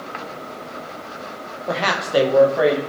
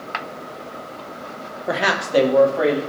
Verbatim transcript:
Perhaps they were afraid